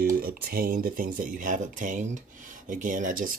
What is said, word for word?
to obtain the things that you have obtained. Again, I just